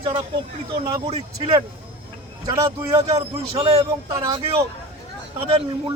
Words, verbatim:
যারা প্রকৃত নাগরিক ছিলেন, যারা দুই হাজার দুই সালে এবং তার আগেও তাদের